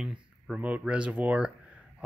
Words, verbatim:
remote reservoir.